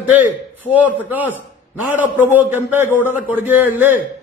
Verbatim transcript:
fourth cross ನಾಡಪ್ರಭು ಕೆಂಪೇಗೌಡರ ಕೊಡುಗೆ ಹೇಳಿ